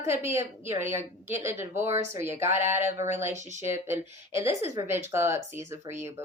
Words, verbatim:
Could be, a, you know, you're getting a divorce or you got out of a relationship, and, and this is revenge glow up season for you, but